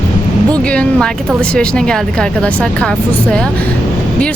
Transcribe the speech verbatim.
Bugün market alışverişine geldik arkadaşlar, Carrefour'ya. Bir